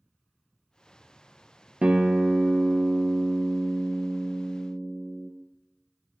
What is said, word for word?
(no speech)